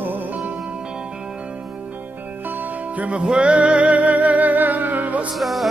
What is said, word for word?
que me vuelvas a